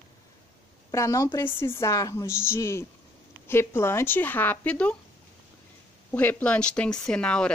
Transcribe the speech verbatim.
para não precisarmos de replante rápido. O replante tem que ser na hora